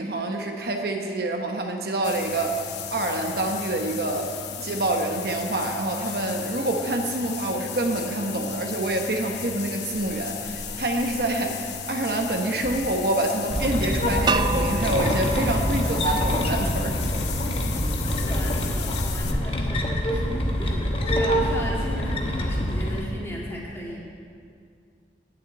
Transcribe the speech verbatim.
好像就是开飞机，然后他们接到了一个爱尔兰当地的一个接报员的电话，然后他们如果不看字幕的话，我是根本看不懂的，而且我也非常佩服那个字幕员，他应该是在爱尔兰本地生活过吧，才能辨别出来那些口音，在我这些非常晦涩难懂的汉词儿。